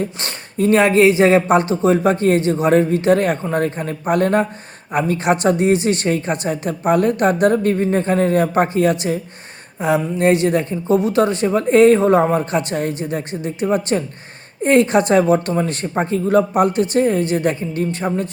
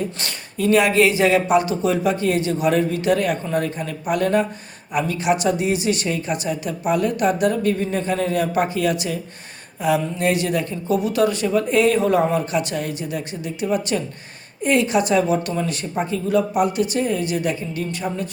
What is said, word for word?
ইনি আগে এই জায়গায় পালতো কোয়েল পাখি, এই যে ঘরের ভিতরে, এখন আর এখানে পালে না। আমি খাঁচা দিয়েছি, সেই খাঁচাতে পালে। তার দ্বারা বিভিন্ন এখানে পাখি আছে, এই যে দেখেন কবুতর সে পালে। এই হলো আমার খাঁচা, এই যে দেখছে দেখতে পাচ্ছেন, এই খাঁচায় বর্তমানে সে পাখিগুলো পালতেছে। এই যে দেখেন ডিম সামনে